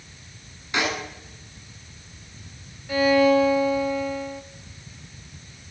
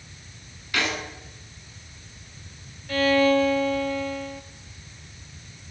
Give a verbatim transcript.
(no speech)